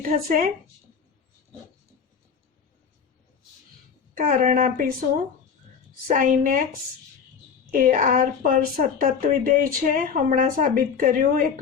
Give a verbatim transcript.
થશે કારણ આપીશું સાइन एक्स એ આર પર સતત વિધેય છે, હમણાં સાબિત કર્યું। એક